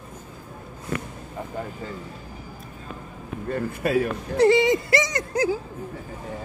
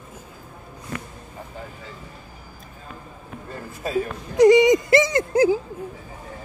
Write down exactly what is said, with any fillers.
I thought you. You gave me say your